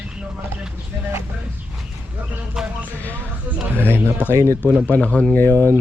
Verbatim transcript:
Ay, napakainit po ng panahon ngayon.